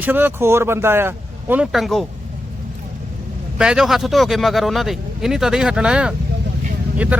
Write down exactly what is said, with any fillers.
ਵਿਸ਼ਵ ਦਾ ਖੋਰ ਬੰਦਾ ਆ, ਉਹਨੂੰ ਟੰਗੋ, ਪੈ ਜਾਓ ਹੱਥ ਧੋ ਕੇ ਮਗਰ ਉਹਨਾਂ ਦੇ, ਇਹਨੀ ਤਦੇ ਹੀ ਹਟਣਾ ਆ। ਇੱਧਰ